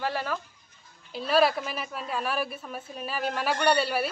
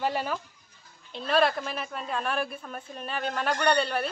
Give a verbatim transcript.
వల్లనో ఎన్నో రకమైనటువంటి అనారోగ్య సమస్యలు ఉన్నాయి. అవి మనకు కూడా తెలియదు.